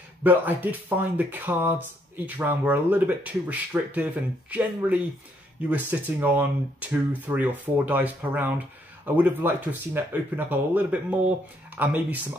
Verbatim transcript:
But I did find the cards each round were a little bit too restrictive, and generally you were sitting on two, three or four dice per round. I would have liked to have seen that open up a little bit more, and maybe some